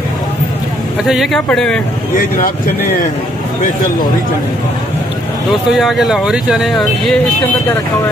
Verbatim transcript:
अच्छा ये क्या पड़े हुए हैं? ये जनाब चने हैं, स्पेशल लाहौरी चने। दोस्तों ये आगे लाहौरी चने और ये इसके अंदर क्या रखा हुआ है?